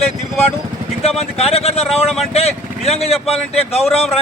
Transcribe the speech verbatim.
తిరుగుబాటు ఇంతమంది కార్యకర్తలు రావడం అంటే నిజంగా చెప్పాలంటే గౌరవం